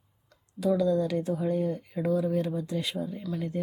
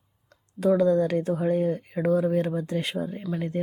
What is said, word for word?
ದೊಡ್ಡದದ ರೀ ಇದು ಹಳೆ ಯಡೂರ ವೀರಭದ್ರೇಶ್ವರ ರೀ ಮನೆ ದೇವ್ರು.